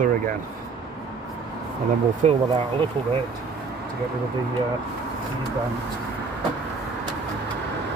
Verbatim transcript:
again, and then we'll fill that out a little bit to get rid of the, uh, the vent.